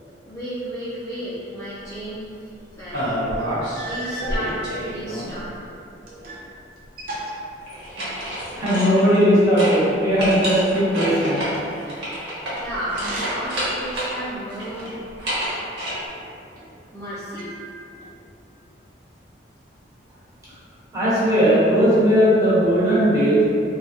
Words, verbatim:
Wait, wait, wait. My chain fell. Uh, relax. Restart, Take one. restart. Has already restarted. We have just been waiting. Yeah, and also please have no mercy. I swear, those were the golden days